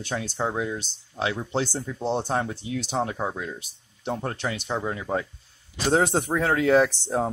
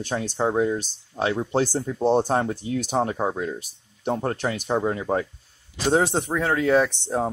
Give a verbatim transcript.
The Chinese carburetors, I replace them people all the time with used Honda carburetors. Don't put a Chinese carburetor on your bike. So there's the three hundred E X. Um,